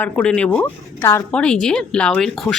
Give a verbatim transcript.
বার করে নেব। তারপর এই যে লাউয়ের খোসা